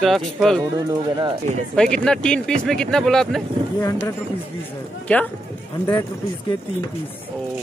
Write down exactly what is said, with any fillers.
द्राक्ष फल करोड़ों लोग है ना। भाई कितना तीन पीस में कितना बोला आपने? ये हंड्रेड रुपीज पीस है। क्या हंड्रेड रुपीज के तीन पीस?